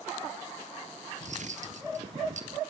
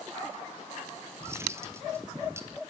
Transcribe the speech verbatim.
(no speech)